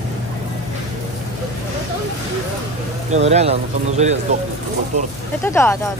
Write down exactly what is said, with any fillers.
Не, ну реально, ну там на жаре сдохнет такой торт. Это да, да, да.